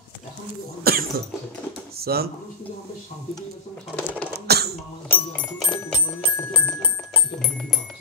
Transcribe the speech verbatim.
সাম